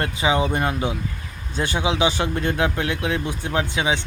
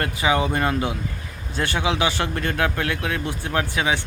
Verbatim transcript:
শুভেচ্ছা অভিনন্দন। যে সকল দর্শক ভিডিওটা প্লে করে বুঝতে পারছেন